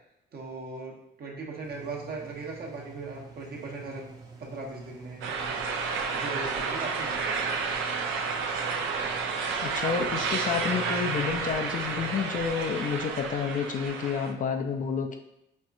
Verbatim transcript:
तो twenty percent advance लगेगा sir, बाकी फिर आप ट्वेंटी परसेंट हर पंद्रह बीस दिन में। अच्छा, इसके साथ में कोई बिलिंग चार्जेस भी हैं जो मुझे पता होने चाहिए कि आप बाद में बोलो कि